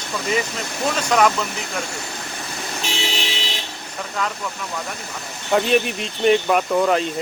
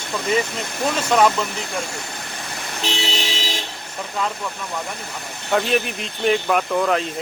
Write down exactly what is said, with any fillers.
प्रदेश में पूर्ण शराबबंदी करके सरकार को अपना वादा निभाना है। अभी अभी बीच में एक बात और आई है